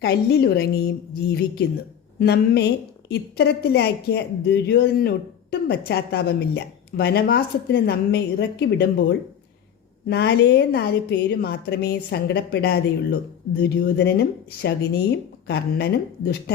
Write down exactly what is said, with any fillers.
കല്ലിലുറങ്ങിയും ജീവിക്കുന്നു. നമ്മെ ഇത്തരത്തിലാക്കിയ ദുര്യോധനന് ഒട്ടും പശ്ചാത്താപമില്ല. വനവാസത്തിന് നമ്മെ ഇറക്കി വിടുമ്പോൾ നാലേ നാല് പേര് മാത്രമേ സങ്കടപ്പെടാതെയുള്ളൂ. ദുര്യോധനനും ശകുനിയും കർണനും ദുഷ്ട